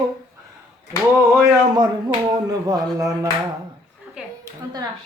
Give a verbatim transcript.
ও আমার মন ভালো না।